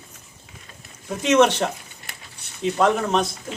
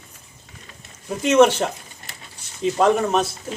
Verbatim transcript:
ಪ್ರತಿ ವರ್ಷ ಈ ಪಾಲ್ಗುಣ ಮಾಸದಲ್ಲಿ